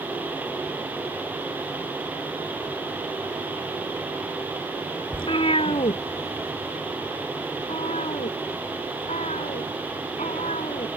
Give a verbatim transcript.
(no speech)